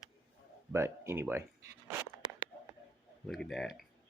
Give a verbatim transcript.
But anyway, look at that.